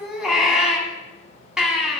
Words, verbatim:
(no speech)